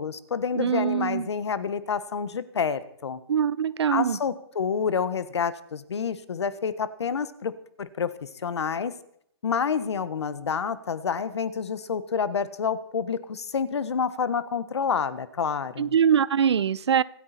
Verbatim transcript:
podendo ver animais Hum. em reabilitação de perto. Ah, A legal. soltura ou resgate dos bichos é feito apenas pro- por profissionais, mas em algumas datas há eventos de soltura abertos ao público, sempre de uma forma controlada, Que claro. demais. É.